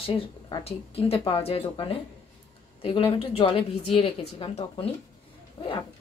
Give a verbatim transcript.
বাঁশের কাঠি কিনতে পাওয়া যায় দোকানে। তো এগুলো আমি একটু জলে ভিজিয়ে রেখেছিলাম তখনই, ওই